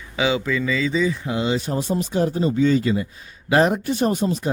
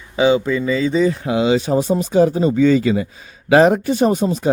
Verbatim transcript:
പിന്നെ ഇത് ശവസംസ്കാരത്തിന് ഉപയോഗിക്കുന്നത്. ഡയറക്റ്റ് ശവസംസ്കാരം